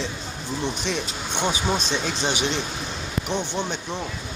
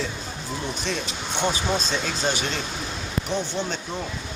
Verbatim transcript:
Vous montrer, franchement, c'est exagéré. Quand on voit maintenant